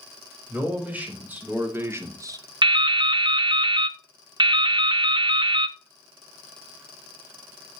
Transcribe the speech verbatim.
No omissions nor evasions.